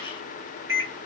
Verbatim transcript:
(no speech)